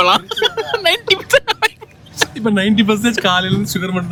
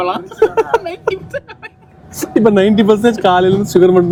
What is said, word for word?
இப்போ ninety percentage காலையில இருந்து சுகர் மட்டும்